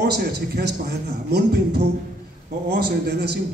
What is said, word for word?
Årsager til Kasper, han har mundbind på, og årsagen den er simpelthen